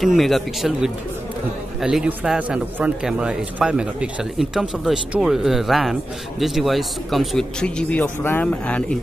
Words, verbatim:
fifteen megapixel with L E D flash, and the front camera is five megapixel. In terms of the store uh, RAM, this device comes with three G B of RAM, and in